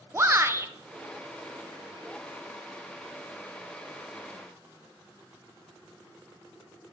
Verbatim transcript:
Why?